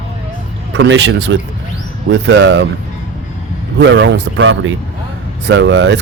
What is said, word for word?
permissions with with um, whoever owns the property. So uh, it's